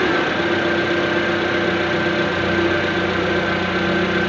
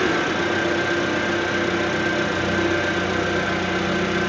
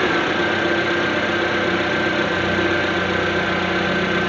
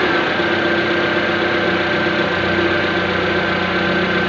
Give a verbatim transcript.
(no speech)